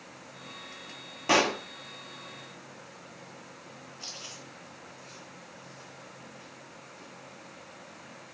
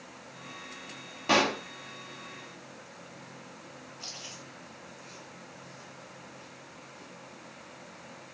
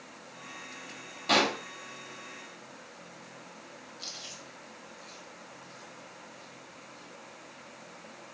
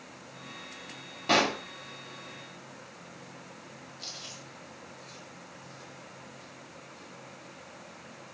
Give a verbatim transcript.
(no speech)